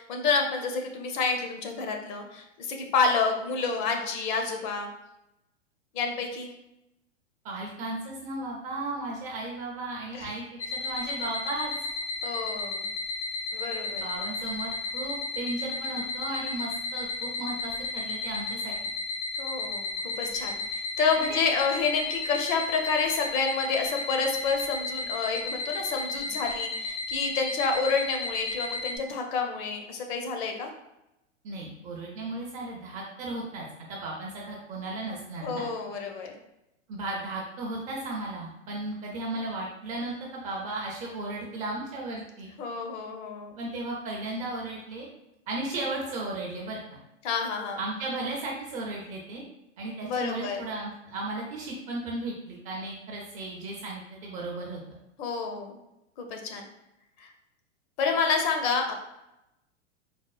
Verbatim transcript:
म्हणतो ना आपण जसं की तुम्ही सांगितलं तुमच्या घरातलं, जसं की पालक, मुलं, आजी, आजोबा यांपैकी? पालकांचंच ना बाबा, माझे आई-बाबा आणि आईपेक्षा तर माझे बाबाच. हो, बरोबर. बाबांचं मत खूप डेंजर पण होतं आणि मस्त खूप महत्त्वाचे ठरले ते आमच्यासाठी. हो, खूपच छान. तर म्हणजे अ, हे नेमकी कशाप्रकारे सगळ्यांमध्ये असं परस्पर समजून अ, एक म्हणतो ना समजूत झाली, की त्यांच्या ओरडण्यामुळे किंवा मग त्यांच्या धाकामुळे असं काही झालंय का? नाही, ओरडण्यामुळे झालं, धाक तर होताच. आता बाबांचा धाक कोणाला नसणार हो, ना. बरोबर. भा धाक तर होताच आम्हाला. पण कधी आम्हाला वाटलं नव्हतं का बाबा असे ओरडतील आमच्यावरती. हो, हो, हो. पण तेव्हा पहिल्यांदा ओरडले आणि शेवटचं ओरडले बरं का. हां, हां, हां. आमच्या भल्यासाठीच ओरडले ते आणि त्याच्यामुळे बरोबर. थोडं आम आम्हाला ती शिकवण पण भेटली का नाही खरंच हे जे सांगितलं ते बरोबर होतं. हो, खूपच छान. बरं मला सांगा